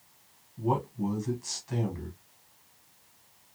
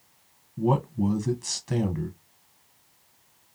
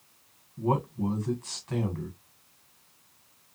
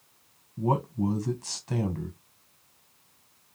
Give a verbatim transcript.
What was its standard?